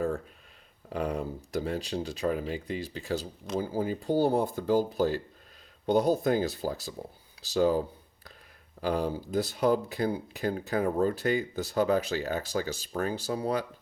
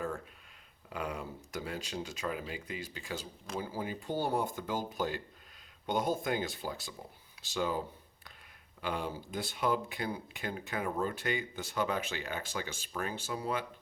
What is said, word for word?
um, dimension to try to make these, because when, when you pull them off the build plate, well, the whole thing is flexible. So um, this hub can, can kind of rotate. This hub actually acts like a spring somewhat.